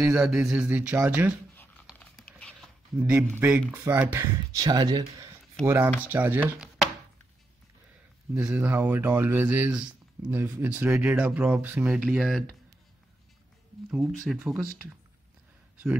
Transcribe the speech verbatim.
These are this is the charger, the big fat charger, four amps charger. This is how it always is. It's rated approximately at, oops, it focused. So it